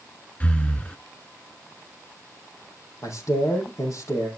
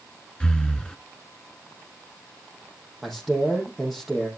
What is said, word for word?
I stand and stare.